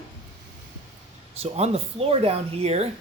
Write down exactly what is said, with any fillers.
So on the floor down here,